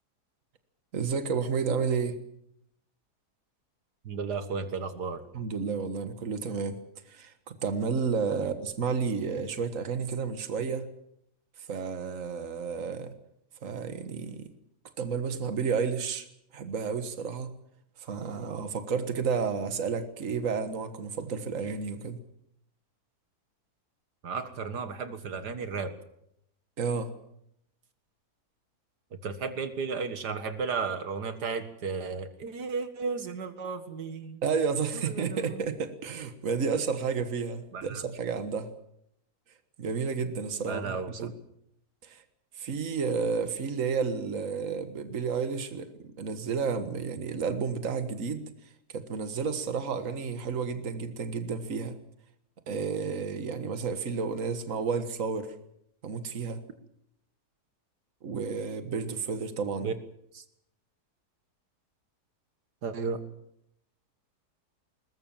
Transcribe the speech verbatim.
ازيك يا ابو حميد عامل ايه؟ الحمد لله يا اخويا، انت إيه الاخبار؟ الحمد لله والله انا كله تمام. كنت عمال آه، اسمع لي آه، شويه اغاني كده من شويه. ف ف يعني كنت عمال بسمع بيلي ايليش، بحبها قوي الصراحه. ففكرت كده اسالك ايه بقى نوعك المفضل في الاغاني وكده. أنا اكتر نوع بحبه في الاغاني الراب. اه. انت بتحب ايه لبيلي ايليش؟ انا بحب لها الاغنيه بتاعت آه، Isn't it lovely. ايوه صح. ما دي اشهر حاجه فيها، دي اشهر بلا حاجه عندها. جميله جدا الصراحه بلا وصوت. بحبها. في آه، في اللي هي ال- بيلي ايليش منزله يعني الالبوم بتاعها الجديد. كانت منزله الصراحه اغاني حلوه جدا جدا جدا فيها. آه، يعني مثلا في اللي اغنيه اسمها وايلد فلاور، بموت فيها. وبيرد اوف فيذر طبعا. ايوه.